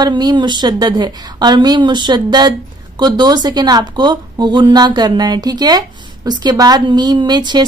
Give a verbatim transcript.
और मीम मुशद्दद है और मीम मुशद्दद को दो सेकेंड आपको गुन्ना करना है, ठीक है। उसके बाद मीम में छह